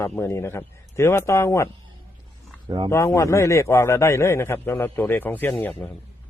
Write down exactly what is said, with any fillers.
ครับมือนี้นะครับถือว่าต่องวดต่องวดเลยเลขออกแล้วได้เลยนะครับสำหรับตัวเลขของเสี้ยนเงียบนะครับ